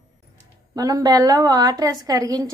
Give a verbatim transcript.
మనం బెల్లం వాటర్ వేసి కరిగించి